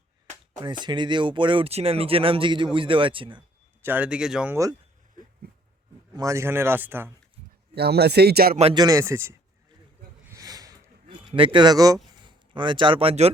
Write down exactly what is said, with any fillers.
মানে সিঁড়ি দিয়ে উপরে উঠছি না নিচে নামছি কিছু বুঝতে পারছি না। চারিদিকে জঙ্গল, মাঝখানে রাস্তা। আমরা সেই চার পাঁচজনে এসেছি, দেখতে থাকো। আমাদের চার পাঁচজন